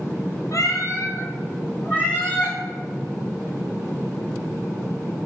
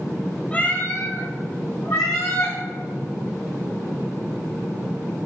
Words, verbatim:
(no speech)